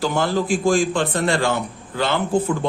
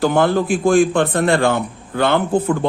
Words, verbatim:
तो मान लो कि कोई पर्सन है राम राम को फुटबॉल